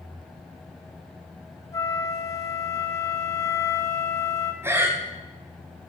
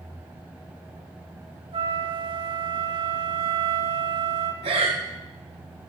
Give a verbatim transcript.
(no speech)